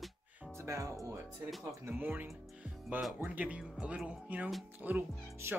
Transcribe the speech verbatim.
It's about, what, ten o'clock in the morning, but we're gonna give you a little, you know, a little show